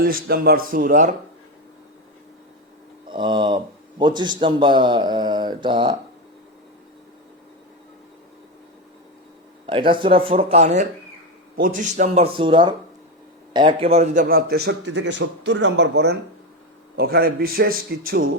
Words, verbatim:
চল্লিশ নম্বর সূরার পঁচিশ নম্বর এটা এটা সূরা ফুরকানের পঁচিশ নম্বর সূরার একেবারে যদি আপনার তেষট্টি থেকে সত্তর নম্বর পড়েন, ওখানে বিশেষ কিছু